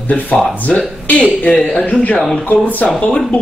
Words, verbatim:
del fuzz e eh, aggiungiamo il color sample